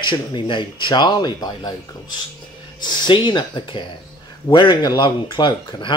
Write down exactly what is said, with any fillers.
affectionately named Charlie by locals, seen at the cairn wearing a long cloak and